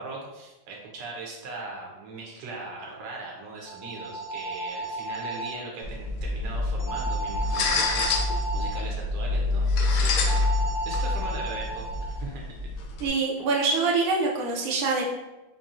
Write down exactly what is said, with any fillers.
rock, a escuchar esta mezcla rara, ¿no? De sonidos que al final del día es lo que ha ten- terminado formando mi- mis gustos musicales actuales, ¿no? Entonces, de esta forma te lo dejo. Sí, bueno, yo Gorillaz lo conocí ya de